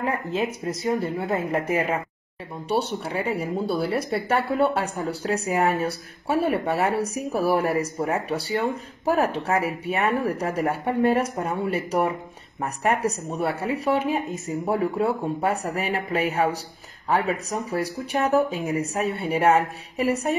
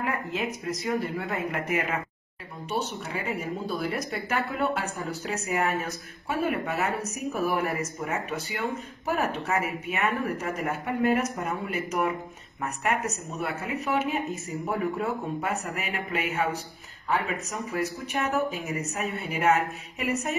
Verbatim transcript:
y expresión de Nueva Inglaterra. Remontó su carrera en el mundo del espectáculo hasta los trece años, cuando le pagaron cinco dólares por actuación para tocar el piano detrás de las palmeras para un lector. Más tarde se mudó a California y se involucró con Pasadena Playhouse. Albertson fue escuchado en el ensayo general. El ensayo